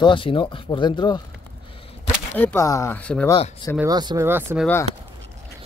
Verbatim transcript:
todo así, ¿no? Por dentro. ¡Epa! Se me va, se me va, se me va, se me va.